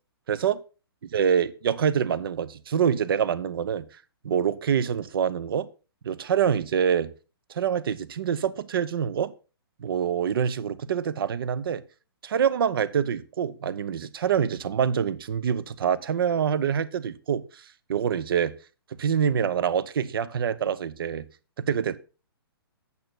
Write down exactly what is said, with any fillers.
그래서 이제 역할들을 맡는 거지. 주로 이제 내가 맡는 거는 뭐 로케이션을 구하는 거, 그리고 촬영 이제 촬영할 때 이제 팀들 서포트 해주는 거, 뭐 이런 식으로 그때그때 다르긴 한데 촬영만 갈 때도 있고 아니면 이제 촬영 이제 전반적인 준비부터 다 참여를 할 때도 있고 요거는 이제 그 피디님이랑 나랑 어떻게 계약하냐에 따라서 이제 그때그때